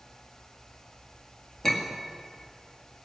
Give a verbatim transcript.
(no speech)